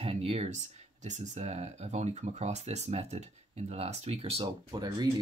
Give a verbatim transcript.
ten years. This is uh, I've only come across this method in the last week or so, but I really